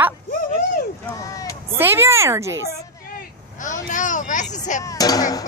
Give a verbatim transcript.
Up. Save your energies. Oh no, rest is hip.